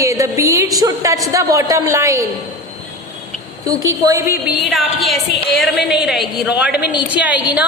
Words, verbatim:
the Beed should touch the bottom line, क्योंकि कोई भी बीड आपकी ऐसी एयर में नहीं रहेगी, रॉड में नीचे आएगी ना